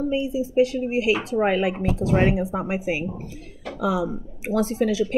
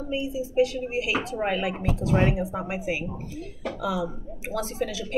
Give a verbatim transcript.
amazing, especially if you hate to write like me, because writing is not my thing. Um, once you finish your